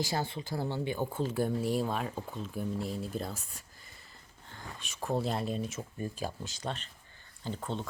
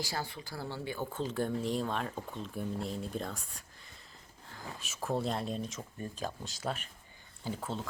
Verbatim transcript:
Eyşan Sultanımın bir okul gömleği var. Okul gömleğini biraz şu kol yerlerini çok büyük yapmışlar. Hani kolu